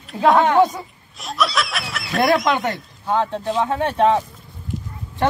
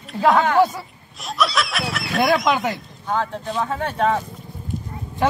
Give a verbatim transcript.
घेरे पड़ता है। हाँ तो दवा है ना चाप चल